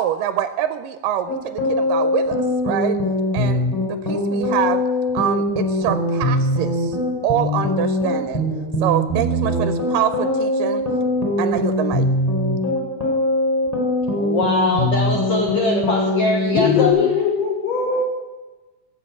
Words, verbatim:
that wherever we are, we take the kingdom of God with us, right? And the peace we have, um, it surpasses all understanding. So thank you so much for this powerful teaching, and I yield the mic. Wow, that was so good, Apostle Gary. You got something?